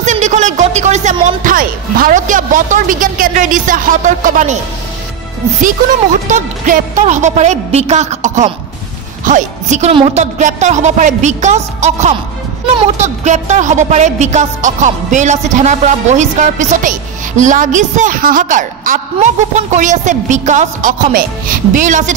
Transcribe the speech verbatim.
পশ্চিম দিশলৈ গতি কৰিছে মন্থাই ভাৰতীয় বতৰ বিজ্ঞান কেন্দ্ৰই দিছে সতৰ্কবাণী যিকোনো মুহূৰ্তত গ্ৰেপ্তাৰ হ'ব পাৰে বিকাশ অসম হয় যিকোনো মুহূৰ্তত গ্ৰেপ্তাৰ হ'ব পাৰে বিকাশ অসম কোনো মুহূৰ্তত গ্ৰেপ্তাৰ হ'ব পাৰে বিকাশ অসম বেলাচি থানাৰ পৰা বহিষ্কাৰৰ পিছতেই লাগিছে হাহাকাৰ আত্মগোপন কৰি আছে বিকাশ অসমে বেলাচি